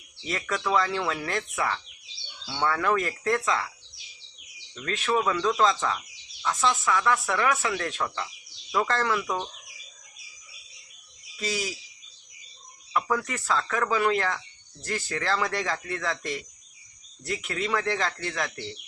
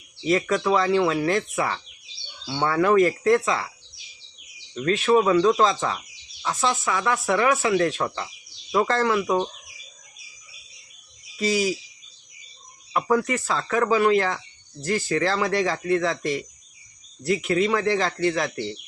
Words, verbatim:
एकत्व आणि वन्यतेचा, मानव एकतेचा, विश्वबंधुत्वाचा असा साधा सरळ संदेश होता. तो काय म्हणतो की आपण ती साखर बनवूया जी शिऱ्यामध्ये घातली जाते, जी खिरीमध्ये घातली जाते.